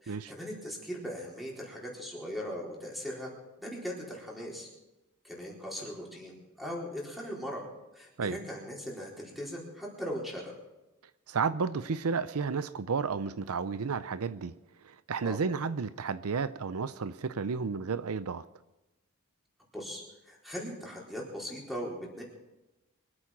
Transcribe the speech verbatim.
ماشي. كمان التذكير بأهمية الحاجات الصغيرة وتأثيرها ده بيجدد الحماس. كمان كسر الروتين أو إدخال المرح أيوه. بيشجع الناس إنها تلتزم حتى لو انشغلوا. ساعات برضه في فرق فيها ناس كبار أو مش متعودين على الحاجات دي، إحنا إزاي اه نعدل التحديات أو نوصل الفكرة ليهم من غير أي ضغط؟ بص، خلي التحديات بسيطة وبتنقل